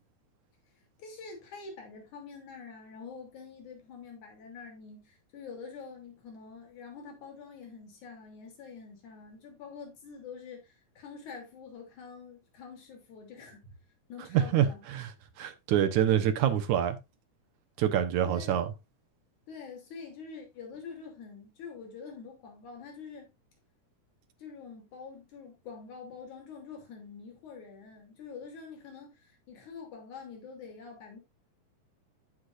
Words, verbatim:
但是它一摆着泡面那儿啊，然后跟一堆泡面摆在那儿，你就有的时候你可能，然后它包装也很像，颜色也很像，就包括字都是康帅傅和康康师傅，这个能差多少？对，真的是看不出来，就感觉好对像，对，所以就是有的时候就很，就是我觉得很多广告它就是这种包就是广告包装这种就很迷惑人，就有的时候你可能你看个广告你都得要百